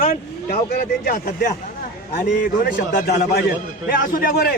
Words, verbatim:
गावकऱ्या त्यांच्या हातात द्या आणि दोन शब्दात झाला पाहिजे. हे असू द्या बरे.